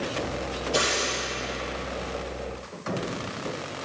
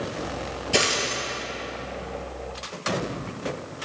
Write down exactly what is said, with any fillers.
(no speech)